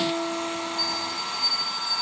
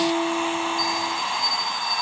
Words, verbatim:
(no speech)